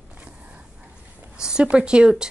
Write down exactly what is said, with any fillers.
Super cute.